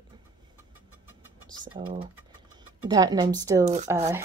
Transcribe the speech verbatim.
So that, and I'm still uh,